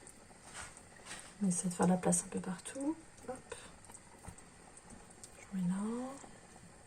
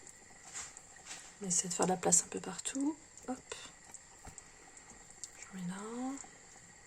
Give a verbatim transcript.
On essaie de faire la place un peu partout. Hop. Je mets là.